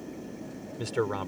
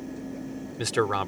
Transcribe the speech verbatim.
Mister Roberts.